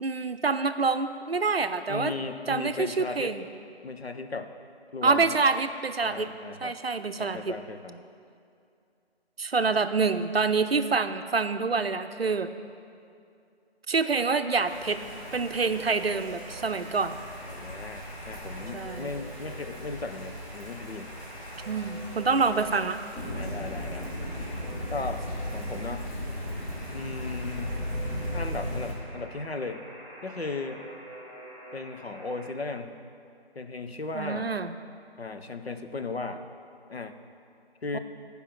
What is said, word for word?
อืม จำนักร้องไม่ได้อะ แต่ว่ามันมี จมันำไมดี้แคเ่ชื่อเพลง เบน ชลาทิศ เบน ชลาทิศกับลูกอ๋อ เบน ชลาทิศ เบน ชลาทิศ ใช่ ๆ เบน ชลาทิศ เคยฟัง ส่วนอันดับ หนึ่ง ตอนนี้ที่ฟัง ฟังทุกวันเลยนะ คือ ชื่อเพลงว่า หยาดเพชร เป็นเพลงไทยเดิมแบบสมัยก่อน อา แต่ผม ใช่ ไม่ ไม่เคย ไม่รู้จักเหมือนกัน ผมไม่เคยได้ยิน อืม คุณต้องลองไปฟังนะ ได้ ๆ ๆ ก็ของผมเนาะ อืม ถ้าอันดับ อันดับ อันดับที่ ห้า เลย ก็คือเป็นของ Oasis แล้วกัน เป็นเพลงชื่อว่า อา อ่า Champagne Supernova อา คือ